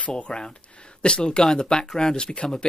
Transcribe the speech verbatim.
foreground. This little guy in the background has become a bit